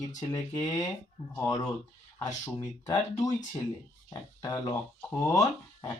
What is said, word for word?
ছেলেকে ভরত আর সুমিত্রার দুই ছেলে, একটা লক্ষণ